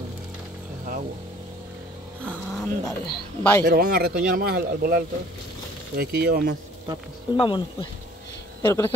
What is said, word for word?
Agua. Ándale, bye. Pero van a retoñar más al, al volar todo. Y aquí lleva más papas. Vámonos pues. Pero crees que